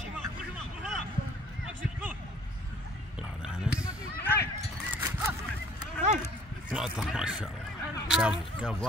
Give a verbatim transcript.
هذا أنس لقطة ما شاء الله. كفو كفو.